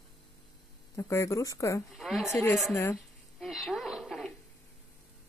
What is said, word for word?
Такая игрушка интересная.